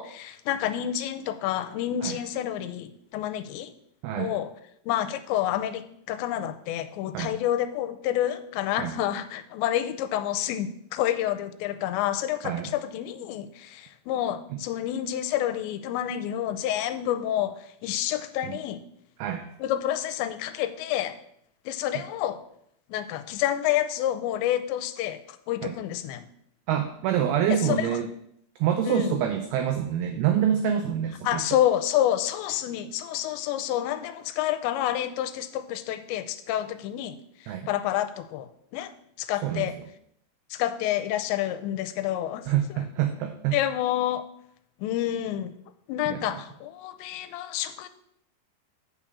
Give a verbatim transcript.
なんか人参とか人参、セロリ、玉ねぎはい。を、まあ結構アメリカ、カナダってこうはい。大量でこう売ってるから、はい。玉ねぎとかもすっごい量で売ってるから、それを買ってきはい。た時に、もうその人参、セロリ、玉ねぎを全部もう一食単にはい。フードプロセッサーにかけて、で、それをなんか刻んだやつをもう冷凍して置いとくんですね。あ、まあでもあれでで、それを、すもんね。トマトソースとかうん。に使えますもんね。何でも使えますもんね、それあ、って。そうそう、ソースに、そうそうそうそう、何でも使えるから冷凍してストックしといて使うときにはい。パラパラっとこうね、使そうなんですよ。って使っていらっしゃるんですけど、でも、うん、いや、なんか欧米の食